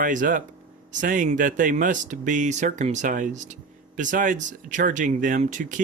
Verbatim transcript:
rise up, saying that they must be circumcised, besides charging them to keep